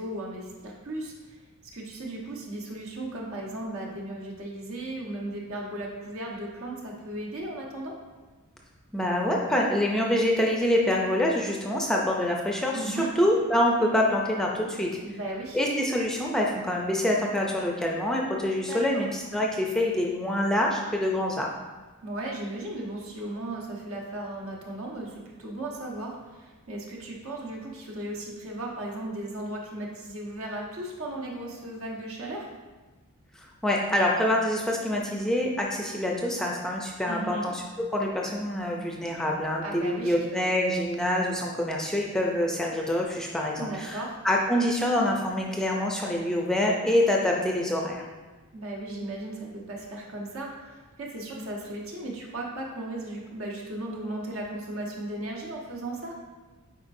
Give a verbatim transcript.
ou investir plus. Parce que tu sais, du coup, si des solutions comme par exemple bah, des murs végétalisés ou même des pergolas couvertes de plantes, ça peut aider en attendant? Bah ouais, pas- les murs végétalisés, les pergolas, justement, ça apporte de la fraîcheur. Surtout, Mhm. là, on ne peut pas planter d'arbres tout de suite. Bah Et oui, ces solutions, bah, elles font quand même baisser la température localement et protéger du soleil, même d'accord. si c'est vrai que l'effet, il est moins large que de grands arbres. Ouais, j'imagine, mais bon, si au moins ça fait l'affaire en attendant, bah, c'est plutôt bon à savoir. Mais est-ce que tu penses du coup qu'il faudrait aussi prévoir par exemple des endroits climatisés ouverts à tous pendant les grosses vagues de chaleur? Ouais, alors prévoir des espaces climatisés accessibles à tous, ça reste quand même super important, Mhm. surtout pour les personnes euh, vulnérables, hein. Ah Des bah oui, bibliothèques, gymnases ou centres commerciaux, ils peuvent euh, servir de refuge, par exemple, d'accord. à condition d'en informer clairement sur les lieux ouverts et d'adapter les horaires. Bah oui, j'imagine, ça peut pas se faire comme ça. Après, c'est sûr que ça serait utile, mais tu crois pas qu'on risque du coup bah, justement d'augmenter la consommation d'énergie en faisant ça?